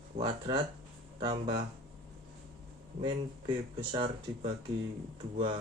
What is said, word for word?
kuadrat tambah min B besar dibagi dua